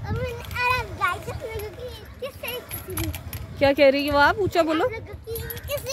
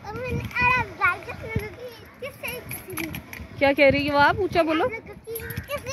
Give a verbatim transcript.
क्या कह रही है वो? आप ऊंचा बोलो।